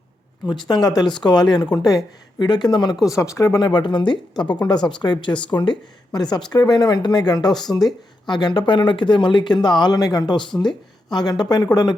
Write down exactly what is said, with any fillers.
ఉచితంగా తెలుసుకోవాలి అనుకుంటే వీడియో కింద మనకు సబ్స్క్రైబ్ అనే బటన్ ఉంది, తప్పకుండా సబ్స్క్రైబ్ చేసుకోండి. మరి సబ్స్క్రైబ్ అయిన వెంటనే గంట వస్తుంది, ఆ గంట పైన నొక్కితే మళ్ళీ కింద ఆల్ అనే గంట వస్తుంది, ఆ గంట పైన కూడా